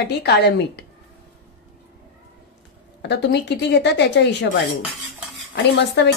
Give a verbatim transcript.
साठी काळं मीठ. आता तुम्ही किती घेता त्याच्या हिशोबाने आणि मस्तपैकी